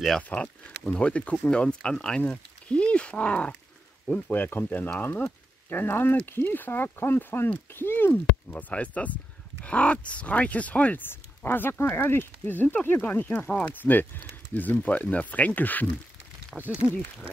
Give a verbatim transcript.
Lehrfahrt. Und heute gucken wir uns an eine Kiefer. Und woher kommt der Name? Der Name Kiefer kommt von Kien. Und was heißt das? Harz, reiches Holz. Aber sag mal ehrlich, wir sind doch hier gar nicht in Harz. Nee, hier sind wir in der Fränkischen. Was ist denn die